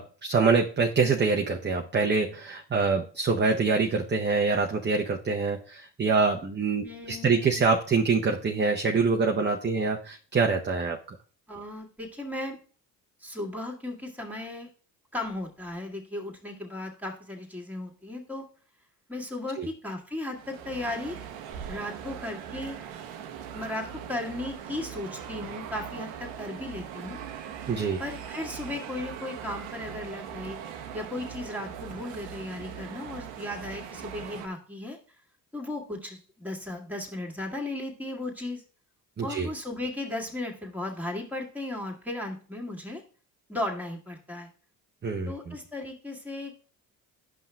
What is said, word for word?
सामान्य प कैसे तैयारी करते हैं आप? पहले अ, सुबह तैयारी करते हैं या रात में तैयारी करते हैं या उम, किस हुँ। तरीके से आप थिंकिंग करते हैं, शेड्यूल वगैरह बनाते हैं या क्या रहता है आपका? अ, देखिए मैं सुबह क्योंकि समय कम होता है, देखिए उठने के बाद काफ़ी सारी चीज़ें होती हैं, तो मैं सुबह की जी, काफ़ी हद तक तैयारी रात को करके मैं रात को करने की सोचती हूँ, काफ़ी हद तक कर भी लेती हूँ। जी, पर फिर सुबह कोई न कोई काम पर अगर लग गए या कोई चीज़ रात को भूल गए तैयारी करना और याद आए कि सुबह ये बाकी है, तो वो कुछ दस दस मिनट ज़्यादा ले लेती है वो चीज़ और जी, वो सुबह के दस मिनट फिर बहुत भारी पड़ते हैं और फिर अंत में मुझे दौड़ना ही पड़ता है। हुँ, तो हुँ, इस तरीके से